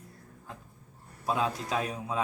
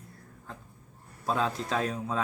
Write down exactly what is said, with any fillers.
At parati tayong